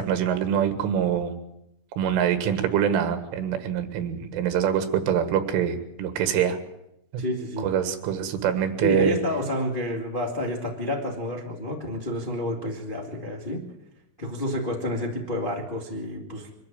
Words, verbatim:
internacionales no hay como, como nadie quien regule nada. En, en, en, en esas aguas puede pasar lo que, lo que sea. Sí, sí, sí. Cosas, cosas Sí, ahí totalmente... está, o sea, aunque hasta, hay hasta piratas modernos, ¿no? Que muchos de esos son luego de países de África y así, que justo secuestran ese tipo de barcos y pues